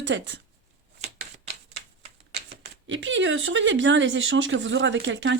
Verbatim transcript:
tête. Et puis, euh, surveillez bien les échanges que vous aurez avec quelqu'un